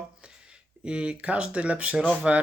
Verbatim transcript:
I każdy lepszy rower